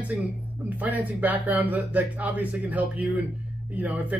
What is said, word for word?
financing, financing background that, that obviously can help you. And you know, if